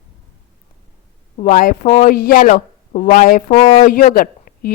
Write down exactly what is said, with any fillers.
Y for yellow. Y for yogurt.